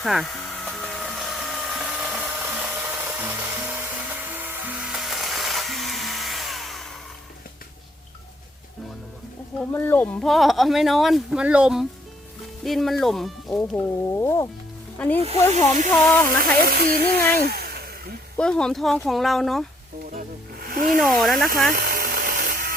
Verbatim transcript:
ค่ะโอ้โหมันหล่มพ่อเอาไม่นอนมันหล่มดินมันหล่มโอ้โหอันนี้กล้วยหอมทองนะคะเอฟซีนี่ไงกล้วยหอมทองของเราเนาะมีหน่อแล้วนะคะ